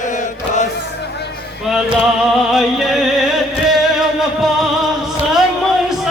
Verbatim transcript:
Balaye